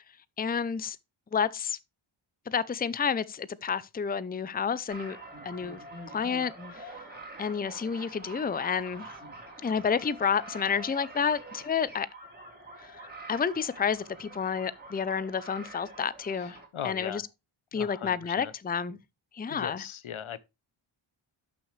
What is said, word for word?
And let's but at the same time, it's it's a path through a new house, a new a new client, and, you know, see what you could do, and and I bet if you brought some energy like that to it, I I wouldn't be surprised if the people on the the other end of the phone felt that too, Oh, and it would yeah. just be, like, magnetic a hundred percent. to them. Yeah. Yes, yeah, I